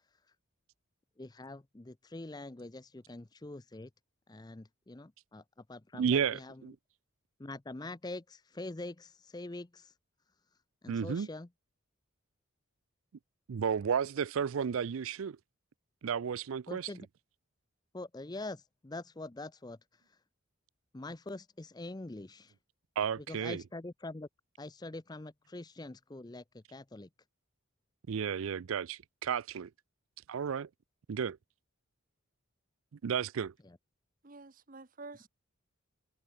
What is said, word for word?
We have the three languages, you can choose it. And, you know, uh, apart from that, we Yeah. have mathematics, physics, civics, and mm-hmm. social. But what's the first one that you choose? That was my question. Oh, uh, yes, that's what, that's what. My first is English. Okay. Because I study from the, I study from a Christian school, like a Catholic. Yeah, yeah, gotcha. Catholic. All right, good. That's good. Yeah. Yes, my first